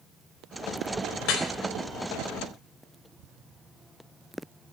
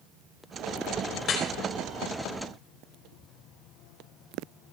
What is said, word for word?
(no speech)